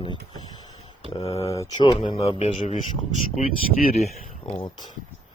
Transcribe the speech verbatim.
Чорний на бежевій шкірі. От.